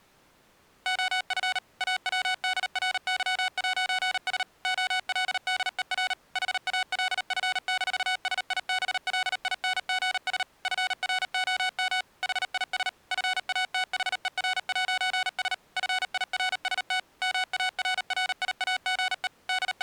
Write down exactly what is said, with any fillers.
(no speech)